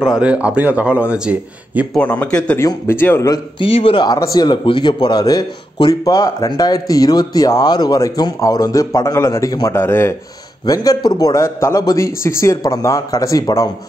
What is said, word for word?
அப்படிங்கிற தகவல் வந்துச்சு. இப்போ நமக்கே தெரியும் விஜய் அவர்கள் தீவிர அரசியலில் குதிக்க போறாரு. குறிப்பாக ரெண்டாயிரத்தி இருபத்தி ஆறு வரைக்கும் அவர் வந்து படங்களை நடிக்க மாட்டாரு. வெங்கட் பிரபுவோட தளபதி சிக்ஸ் இயர் படம் தான் கடைசி படம்.